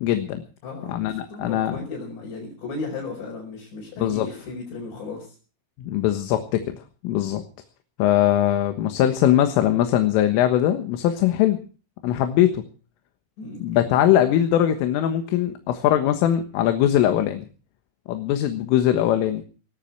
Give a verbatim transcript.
جدا. اه يعني انا هو انا كوميديا لما يعني كوميديا حلوة فعلا، مش مش اي بالظبط. افيه بيترمي وخلاص. بالظبط كده بالظبط. فمسلسل مثلا مثلا زي اللعبة ده مسلسل حلو، انا حبيته، مم. بتعلق بيه لدرجة ان انا ممكن اتفرج مثلا على الجزء الاولاني، اتبسط بالجزء الاولاني،